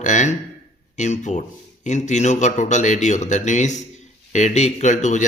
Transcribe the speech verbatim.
And import, इन तीनों का total AD होता है। That means AD equal to हो